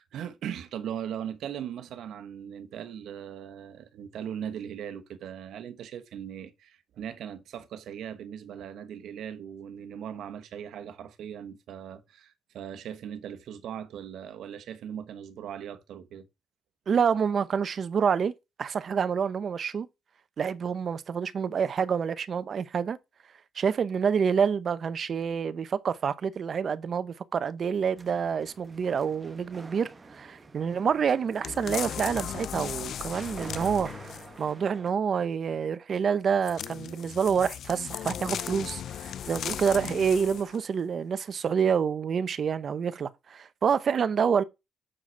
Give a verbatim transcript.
طب لو لو نتكلم مثلا عن انتقال آه، انتقاله لنادي الهلال وكده، هل انت شايف ان ان هي كانت صفقة سيئة بالنسبة لنادي الهلال، وان نيمار ما عملش اي حاجة حرفيا؟ ف فشايف ان انت الفلوس ضاعت، ولا ولا شايف ان هم كانوا يصبروا عليه اكتر وكده؟ لأ، هُم ما كانوش يصبروا عليه، أحسن حاجة عملوها إن هُم مشّوه، لعيب هُم ما استفادوش منه بأي حاجة وما لعبش معاهم أي حاجة. شايف إن نادي الهلال ما كانش بيفكّر في عقلية اللعيب قد ما هو بيفكّر قد إيه اللاعب ده اسمه كبير أو نجم كبير، لإن نيمار يعني من أحسن اللعيبة في العالم ساعتها، وكمان إن هو موضوع إن هو ي يروح الهلال ده كان بالنسبة له هو رايح يتفسّح، رايح ياخد فلوس، زي ما بتقول كده رايح إيه، يلِم فلوس ال الناس في السعودية ويمشي يعني أو يخلع، فهو فعلًا ده هو